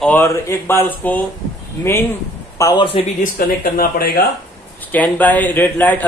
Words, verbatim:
और एक बार उसको मेन पावर से भी डिस्कनेक्ट करना पड़ेगा। Stand by red light